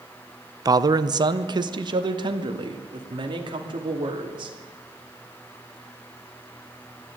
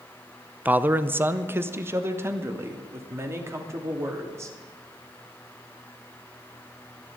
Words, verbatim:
Father and son kissed each other tenderly with many comfortable words.